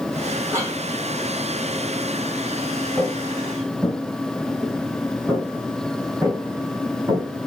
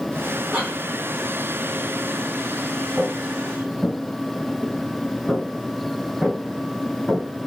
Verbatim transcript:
(no speech)